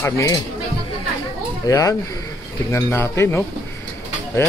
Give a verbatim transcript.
Kami. Ayan. Tignan natin, no? Ayan.